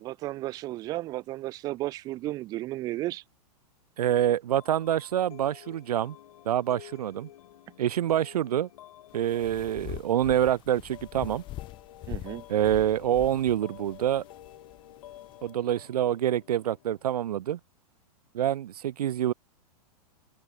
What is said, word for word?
Vatandaş olacaksın. Vatandaşlığa başvurdun mu? Durumun nedir? Eee, vatandaşlığa başvuracağım. Daha başvurmadım. Eşim başvurdu. Eee, onun evrakları çünkü tamam. Hı hı. Eee, o on yıldır burada. O dolayısıyla o gerekli evrakları tamamladı. Ben sekiz yıl